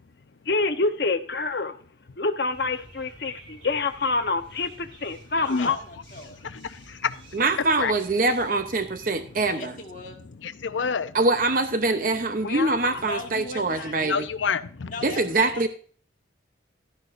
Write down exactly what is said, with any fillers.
Yeah, you said, girl, look on Life three sixty. Y'all phone on ten percent. Something. My phone was never on ten percent ever. Yes, it was. Yes, it was. Well, I must have been at home. You know, my phone stay charged, baby. No, you weren't. This exactly.